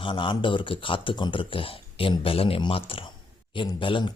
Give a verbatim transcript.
நான் ஆண்டவருக்கு காத்து கொண்டிருக்க என் பலன் எம்மாத்திரம்? என் பலன்